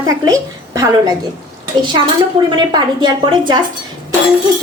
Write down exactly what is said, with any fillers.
থাকলেই ভালো লাগে। এই সামান্য পরিমাণের পানি দেওয়ার পরে জাস্ট তিন থেকে